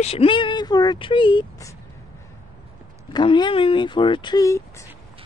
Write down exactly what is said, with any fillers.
Mimi for a treat. Come here, Mimi, for a treat.